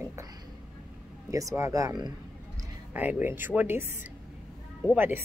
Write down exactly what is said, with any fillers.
Guess what, um, I'm going to throw this over this.